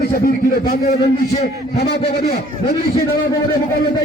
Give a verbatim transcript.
bir kilo bangala Memlishe, Tamako, Memlishe, Tamako,